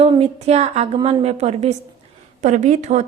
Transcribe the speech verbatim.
तो मिथ्या आगमन में प्रभीत होता